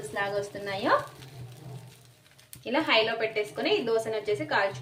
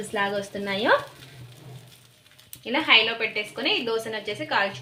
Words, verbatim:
లాగా వస్తున్నాయో ఇలా హైలో పెట్టేసుకొని ఈ దోసను వచ్చేసి కాల్చు